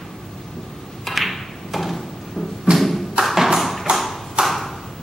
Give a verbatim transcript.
(no speech)